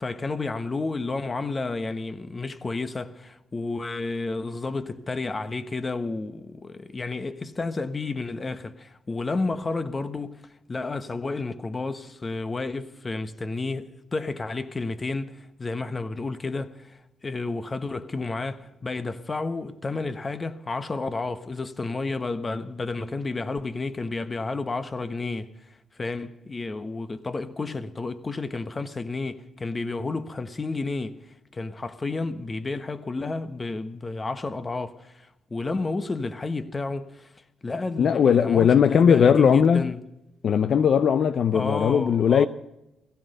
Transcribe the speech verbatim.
فكانوا بيعاملوه اللي هو معاملة يعني مش كويسة، والضابط اتريق عليه كده ويعني استهزأ بيه من الآخر. ولما خرج برضو لقى سواق الميكروباص آه، واقف آه، مستنيه، ضحك عليه بكلمتين زي ما احنا بنقول كده. آه، وخدوا ركبوا معاه، بقى يدفعوا تمن الحاجة عشر أضعاف. إزازة المية ب- ب- بدل ما كان بيبيعها له بجنيه كان بيبيعها له بعشرة جنيه. فاهم؟ ي- وطبق الكشري طبق الكشري كان بخمسة جنيه، كان بيبيعه له بخمسين جنيه. كان حرفيا بيبيع الحاجة كلها ب- بعشر أضعاف. ولما وصل للحي بتاعه لقى لا، ال- ول- الممر ولما كان شكلها بقى بيغير له قديم عمله، جدا. ولما كان بيغير له عمله كان بيغيرها له اه بالقليل. اه